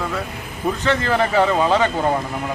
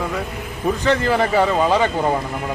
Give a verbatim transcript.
പുരുഷ ജീവനക്കാർ വളരെ കുറവാണ് നമ്മുടെ